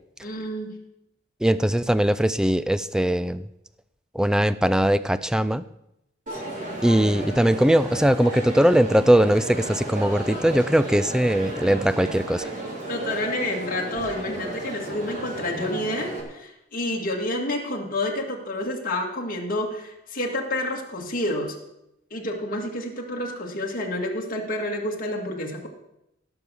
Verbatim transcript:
Mm, Y entonces también le ofrecí este, una empanada de cachama y, y también comió. O sea, como que Totoro le entra todo, ¿no viste que está así como gordito? Yo creo que ese le entra cualquier cosa. Totoro le entra todo. Imagínate que en eso me encontré a Johnny Depp y Johnny Depp me contó de que Totoro se estaba comiendo siete perros cocidos. Y yo, ¿cómo así que siete perros cocidos? Si a él no le gusta el perro, le gusta la hamburguesa.